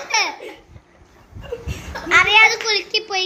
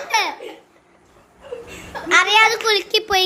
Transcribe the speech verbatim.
അറിയാതെ കുലുക്കി പോയി.